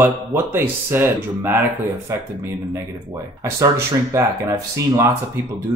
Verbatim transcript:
But what they said dramatically affected me in a negative way. I started to shrink back, and I've seen lots of people do